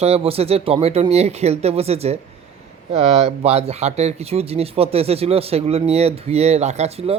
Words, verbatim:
সঙ্গে বসেছে, টমেটো নিয়ে খেলতে বসেছে। বা হাটের কিছু জিনিসপত্র এসেছিলো, সেগুলো নিয়ে ধুয়ে রাখা ছিল।